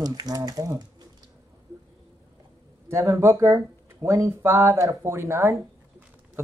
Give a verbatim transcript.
Nothing. Devin Booker, twenty-five out of forty-nine.